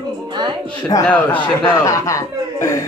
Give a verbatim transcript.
Should know, should know.